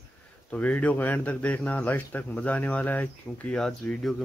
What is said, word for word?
तो वीडियो को एंड तक देखना, लास्ट तक मज़ा आने वाला है, क्योंकि आज वीडियो के